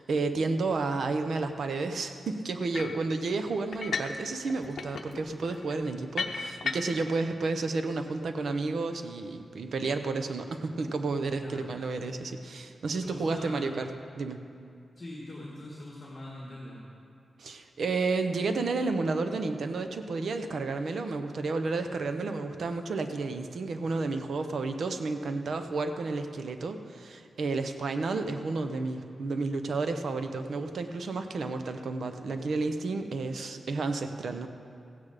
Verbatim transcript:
Eh, tiendo a, a irme a las paredes. Que fui yo, cuando llegué a jugar Mario Kart, ese sí me gusta, porque se puede jugar en equipo. Y qué sé yo, puedes, puedes hacer una junta con amigos y, y pelear por eso, ¿no? Como eres que malo eres, así. No sé si tú jugaste Mario Kart, dime. Sí, tú, entonces te gusta más Nintendo. Eh, llegué a tener el emulador de Nintendo, de hecho podría descargármelo, me gustaría volver a descargármelo, me gustaba mucho la Killer Instinct, que es uno de mis juegos favoritos, me encantaba jugar con el esqueleto, el Spinal es uno de mis, de mis luchadores favoritos, me gusta incluso más que la Mortal Kombat, la Killer Instinct es, es ancestral, ¿no?